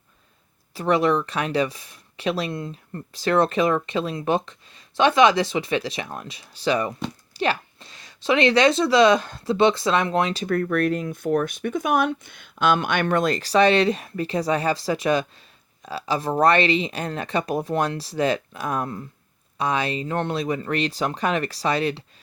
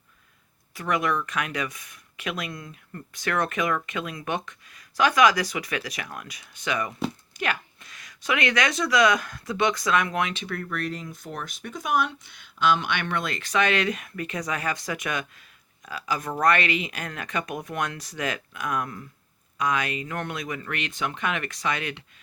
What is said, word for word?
thriller kind of killing, serial killer killing book. So I thought this would fit the challenge. So, yeah. So anyway, those are the, the books that I'm going to be reading for Spookathon. Um, I'm really excited because I have such a, a variety and a couple of ones that um, I normally wouldn't read. So I'm kind of excited